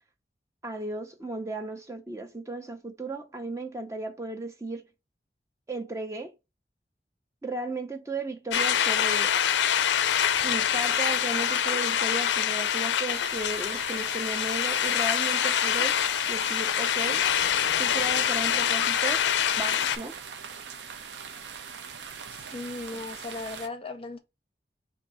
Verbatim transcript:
a Dios moldear nuestras vidas. Entonces, a futuro, a mí me encantaría poder decir, entregué, realmente tuve victoria sobre mis cartas, realmente tuve victoria sobre aquellas cosas que, que les tenía miedo y realmente pude decir, ok, estoy creado para un propósito, vamos, ¿no? Sí, no, o sea, la verdad, hablando